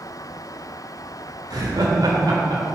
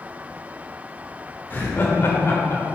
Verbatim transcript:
(no speech)